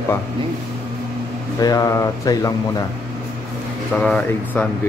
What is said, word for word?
pa. Kaya chai lang muna. Saka egg sandwich.